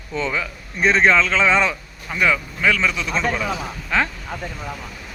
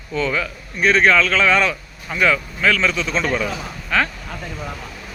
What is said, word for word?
ஓ இங்கே இருக்க ஆள்களை வேற அங்கே மேல் மருத்துவத்தை கொண்டு போகிறோம் ஆ